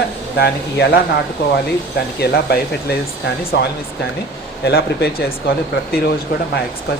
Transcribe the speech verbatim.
దానికి ఎలా నాటుకోవాలి, దానికి ఎలా బయో ఫెర్టిలైజర్స్ కానీ సాయిల్ మిక్స్ కానీ ఎలా ప్రిపేర్ చేసుకోవాలి ప్రతిరోజు కూడా మా ఎక్స్పర్ట్స్